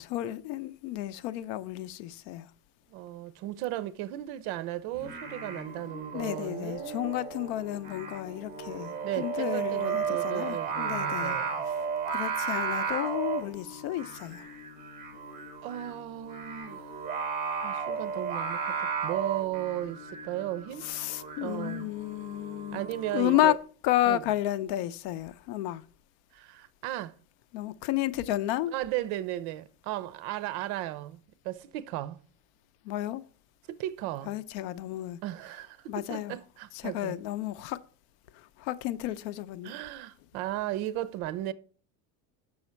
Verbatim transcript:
소리, 네, 소리가 울릴 수 있어요. 어, 종처럼 이렇게 흔들지 않아도 소리가 난다는 거. 네네네. 종 같은 거는 뭔가 이렇게 네, 흔들어야 되잖아요. 네네. 그렇지 않아도 울릴 수 있어요. 아, 아 순간 너무 막막하다. 뭐 있을까요? 힘? 어. 음, 아니면 음악과 이게, 관련돼 있어요. 음악. 아. 너무 큰 힌트 줬나? 아, 네네네네. 어, 알아, 알아요. 스피커. 뭐요? 스피커. 아, 제가 너무 맞아요. 제가 맞아요. 너무 확, 확 힌트를 줘줘봤네. 아, 이것도 맞네.